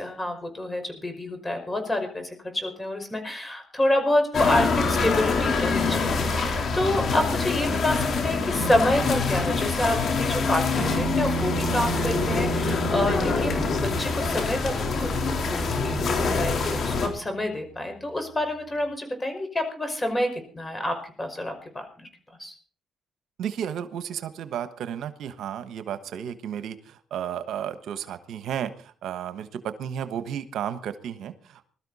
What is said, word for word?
हाँ, वो तो है जब बेबी होता है बहुत सारे पैसे खर्च होते हैं और इसमें थोड़ा-बहुत वो आर्थिक स्टेबिलिटी है चाहिए। तो आप मुझे ये बता सकते हैं कि समय का क्या है? जैसे आपके जो पार्टनर हैं, क्या वो भी काम करते हैं? अ, लेकिन बच्चे को समय का बहुत ज़रूरी होता है कि उसको आप समय दे पाएँ। तो उस बारे में थोड़ा मुझे बताएँगे कि आपके पास समय कितना है आपके पास और आपके पार्टनर के पास? देखिए, अगर उस हिसाब से बात करें ना कि हाँ, ये बात सही है कि मेरी अ अ, जो साथी हैं अ, मेरी जो पत्नी है वो भी काम करती हैं।